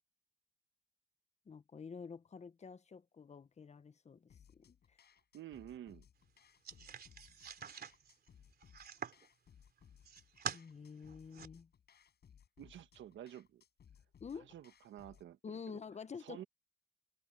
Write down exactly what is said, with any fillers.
なんかいろいろカルチャーショックが受けられそうですね。うんうん。へえ。ちょっと大丈夫？大丈夫かなってなってるけど。うん、なんかちょっと